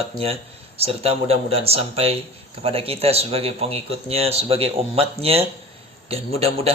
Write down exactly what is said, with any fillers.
serta mudah-mudahan sampai kepada kita sebagai pengikutnya, sebagai umatnya, dan mudah-mudahan